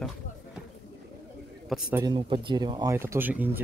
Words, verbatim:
Под старину, под дерево. А, это тоже Индия.